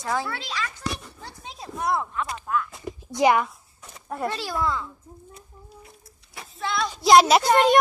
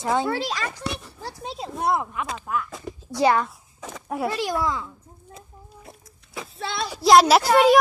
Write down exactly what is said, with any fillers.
telling Pretty, you. Actually, let's make it long. How about that? Yeah. Okay. Pretty long. So, yeah, next video.